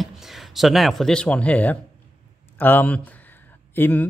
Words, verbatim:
So now for this one here, um, in